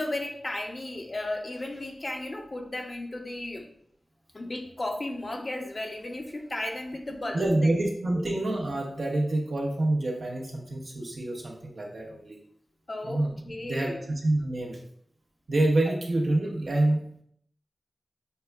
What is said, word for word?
very tiny, uh, even we can, you know, put them into the big coffee mug as well. Even if you tie them with the Yeah, balloons, that they. is something, no, uh, that is they call from Japanese something sushi or something like that only. You know, they have Okay. such a name. They are very cute, you know, and